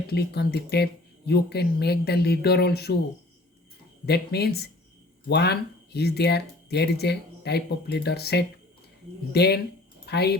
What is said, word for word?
click on the tab, you can make the leader also. That means one is there, there is a type of leader set. Then five